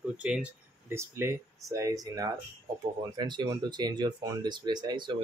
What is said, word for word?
to change display size in our Oppo phone. Friends, you want to change your phone display size, so